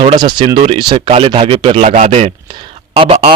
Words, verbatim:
थोड़ा सा सिंदूर इस काले धागे पर लगा दें। अब आप